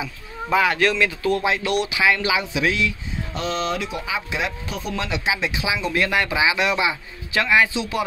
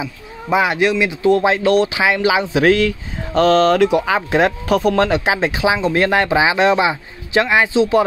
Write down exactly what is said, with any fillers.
bà dương miền tua vay đô time lang series đưa có upgrade performance ở căn để khang của miền này bà đơ bà chẳng ai super